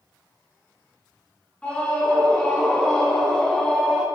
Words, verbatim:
(no speech)